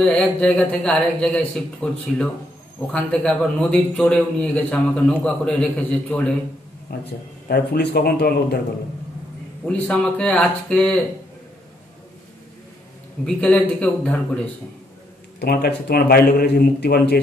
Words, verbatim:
এক জায়গা থেকে আরেক জায়গায় শিফট করছিল, ওখান থেকে আবার নদীর চড়েও নিয়ে গেছে, আমাকে নৌকা করে রেখেছে চড়ে। আচ্ছা, তার পুলিশ কখন তোমাকে উদ্ধার করলো? পুলিশ আমাকে আজকে বিকেলের দিকে উদ্ধার করেছে। তোমার কাছে তোমার বাড়ির লোকের কাছে মুক্তিপণ চেয়েছে?